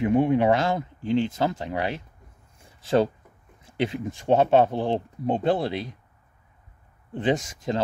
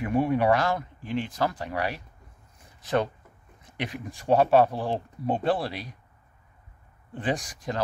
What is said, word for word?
you're moving around, you need something, right? So if you can swap off a little mobility, this can